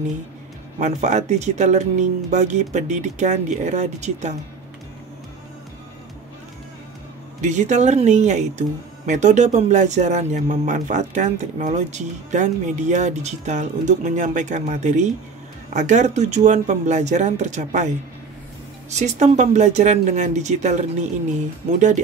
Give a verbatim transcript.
Ini manfaat digital learning bagi pendidikan di era digital. Digital learning yaitu metode pembelajaran yang memanfaatkan teknologi dan media digital untuk menyampaikan materi agar tujuan pembelajaran tercapai. Sistem pembelajaran dengan digital learning ini mudah di